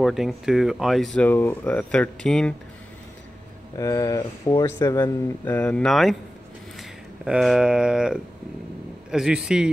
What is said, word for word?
according to I S O uh, thirteen four seven nine. Uh, as you see,